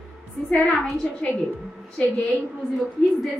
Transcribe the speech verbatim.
Sinceramente, eu cheguei. Cheguei, inclusive eu quis